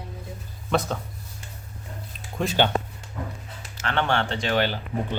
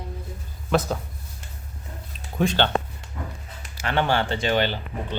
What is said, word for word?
बस का खुश का आणा मग आता जेवायला भूक